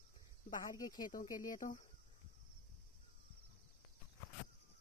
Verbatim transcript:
बाहर के खेतों के लिए तो